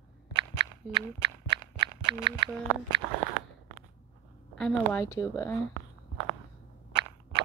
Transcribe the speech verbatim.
Tuba. I'm a Y tuba.